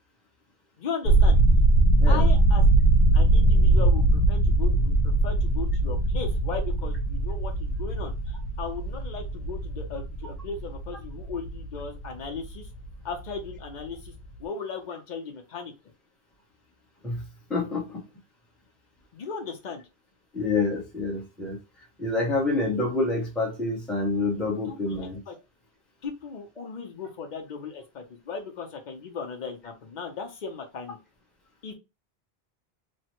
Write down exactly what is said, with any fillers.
Do you understand? Yeah. I, as an individual, would prefer to go would prefer to go to your place. Why? Because you know what is going on. I would not like to go to the uh, to a place of a person who only does analysis. After doing analysis, what will I go and tell the mechanic? Do you understand? Yes, yes, yes. It's like having a double expertise and you know, double Double payment. expert. People will always go for that double expertise. Why? Because I can give you another example. Now that same mechanic, if